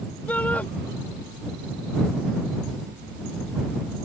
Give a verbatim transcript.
Philip!